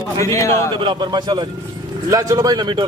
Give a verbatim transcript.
ਦੇ ਬਰਾਬਰ ਮਾਸ਼ਾਅੱਲਾ ਜੀ। ਲੈ ਚਲੋ ਭਾਈ ਨਵੀਂ